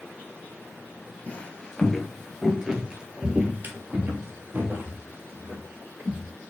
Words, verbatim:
(no speech)